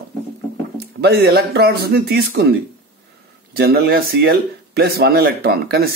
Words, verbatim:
But ఇది electrons ని తీసుకుంది. జనరల్ గా సిఎల్ ప్లస్ వన్ ఎలక్ట్రాన్, కానీ